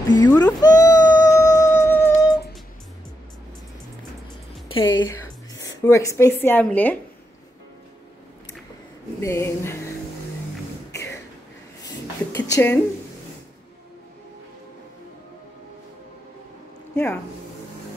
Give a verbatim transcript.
beautiful. Okay, workspace yamle. Then the kitchen. Yeah.